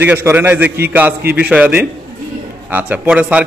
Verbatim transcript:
জিজ্ঞেস করে নাই যে কি কাজ কি বিষয়াদি? আচ্ছা, পরে স্যার